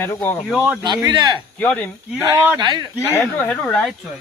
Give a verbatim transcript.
সেইটো কক কিয় দিম কিয় দিম কিয় হেটো হেটো ৰাইট চইচ